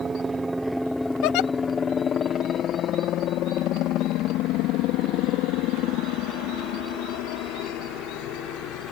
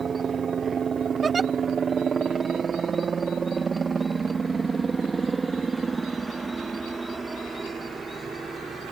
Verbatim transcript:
(no speech)